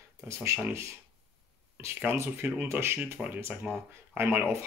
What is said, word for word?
Da ist wahrscheinlich nicht ganz so viel Unterschied, weil ihr, sag mal, einmal auf